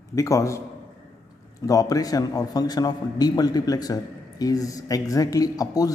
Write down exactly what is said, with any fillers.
because the operation or function of demultiplexer is exactly opposite